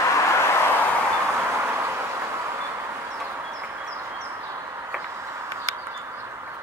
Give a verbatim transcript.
(no speech)